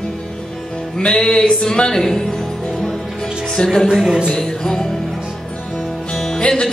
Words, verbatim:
Make some money, send a little bit home. In the